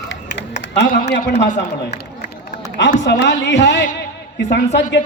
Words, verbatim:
हमने अपन भाषा में आब सवाल ये है कि सांसद के